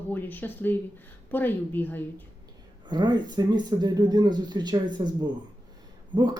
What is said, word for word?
голі, щасливі, по раю бігають. Рай – це місце, де людина зустрічається з Богом. Бог